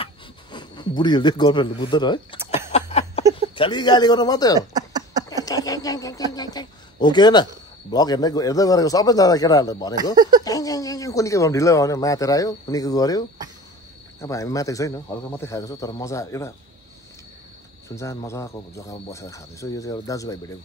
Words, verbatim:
बुढीहरूले गर्लफ्रेन्डले बुझ्दैन है खालि गाली गर्न मात्रै हो ओके होइन ब्लग हेर्दै हेर्दै गरेको सबैजना केटाहरूले भनेको कुनीको ढिलो भयो भने मातेर आयो कुनीको गऱ्यो अब हामी मातेको छैन हल्का मात्रै खाएको छ तर मजा एउटा सुनसान मजाको जग्गामा बसेर खाँदैछौँ यो चाहिँ एउटा दाजुभाइ भेटेको